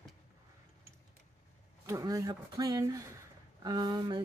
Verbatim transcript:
Don't really have a plan. Um,